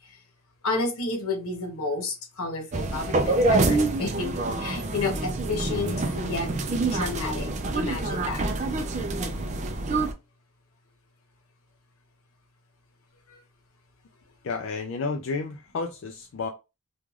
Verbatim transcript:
Honestly, it would be the most colorful government ever. You know, efficient yet dramatic. Imagine that. Yeah, and you know, dream houses, but